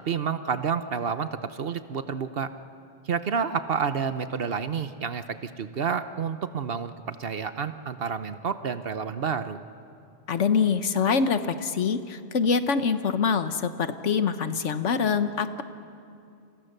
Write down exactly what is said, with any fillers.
Tapi memang kadang relawan tetap sulit buat terbuka. Kira-kira apa ada metode lain nih yang efektif juga untuk membangun kepercayaan antara mentor dan relawan baru? Ada nih, selain refleksi, kegiatan informal seperti makan siang bareng atau